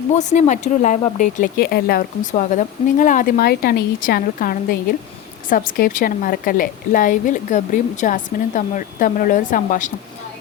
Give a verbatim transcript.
Big ബോസിൻ്റെ മറ്റൊരു live അപ്ഡേറ്റിലേക്ക് എല്ലാവർക്കും സ്വാഗതം. നിങ്ങൾ ആദ്യമായിട്ടാണ് ഈ ചാനൽ കാണുന്നതെങ്കിൽ സബ്സ്ക്രൈബ് ചെയ്യാൻ മറക്കല്ലേ. ലൈവിൽ ഗബ്രിയും ജാസ്മിനും തമ്മിൽ തമ്മിലുള്ള ഒരു സംഭാഷണം